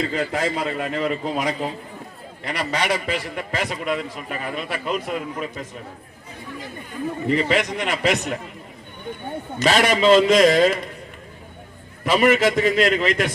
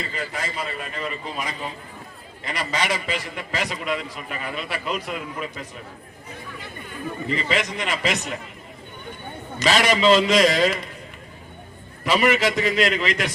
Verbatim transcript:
தாய்மார்கள் அனைவருக்கும் வணக்கம். ஏன்னா மேடம் பேசுறத பேசக்கூடாதுன்னு சொல்லிட்டாங்க, அதனால தான் கவுன்சிலர்னு கூட பேசல. நீங்க பேசுறத நான் பேசல. மேடம் வந்து தமிழ் கத்துக்கிறது எனக்கு வைத்திய